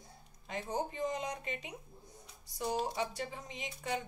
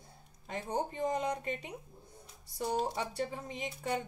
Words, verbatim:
I hope you all are getting. सो अब जब हम ये कर